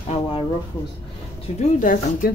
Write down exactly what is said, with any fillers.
our ruffles. To do that, I'm going